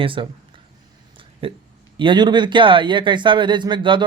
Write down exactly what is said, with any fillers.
ये सब। यजुर्वेद क्या है? यह एक ऐसा वेद है जिसमें गद